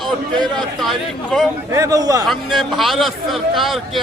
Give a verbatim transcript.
और तेरह तारीख को हमने भारत सरकार के